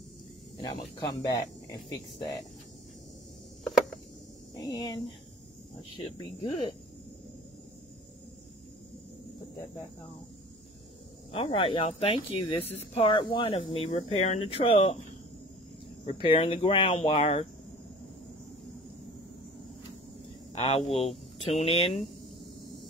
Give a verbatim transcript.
And I'm going to come back and fix that. And I should be good. Put that back on. Alright, y'all. Thank you. This is part one of me repairing the truck. Repairing the ground wire. I will tune in